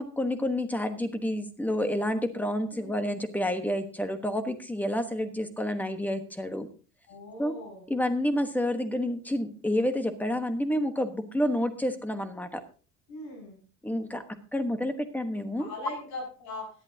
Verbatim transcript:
కొన్ని కొన్ని చాట్ జీపీటీస్‌లో ఎలాంటి ప్రాంప్ట్స్ ఇవ్వాలి అని చెప్పి ఐడియా ఇచ్చాడు. టాపిక్స్ ఎలా సెలెక్ట్ చేసుకోవాలని ఐడియా ఇచ్చాడు. సో, ఓహ్! ఇవన్నీ మా సార్ దగ్గర నుంచి ఏవైతే చెప్పాడో అవన్నీ మేము ఒక బుక్‌లో నోట్ చేసుకున్నామనమాట. హ్మ్. ఇంకా అక్కడ మొదలుపెట్టాం మేము. చాలా ఇంకా పా